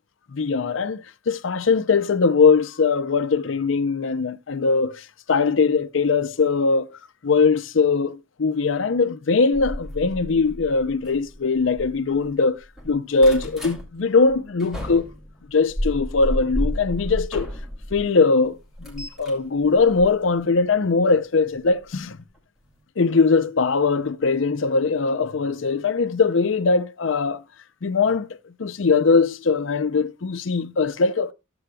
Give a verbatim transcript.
V R, and this fashion tells us the world's uh, what the trending, and and the style ta- tailors uh, world's uh, who we are. And when when we uh, we dress well, like uh, we don't uh, look judge, we, we don't look uh, just uh, for our look, and we just uh, feel uh, uh, good or more confident and more experienced. Like it gives us power to present our uh, of ourselves, and it's the way that uh, we want to see others uh, and to see us. Like uh,